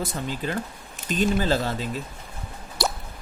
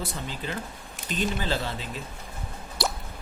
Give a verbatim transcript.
समीकरण तीन में लगा देंगे।